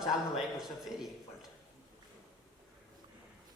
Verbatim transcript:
चाल्नु भएको छ फेरि एकपल्ट।